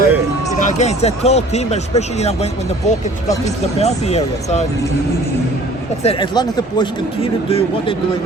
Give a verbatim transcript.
Yeah. You know, again, it's a tall team, but especially, you know, when, when the ball gets dropped into the penalty area. So, like I said, as long as the boys continue to do what they're doing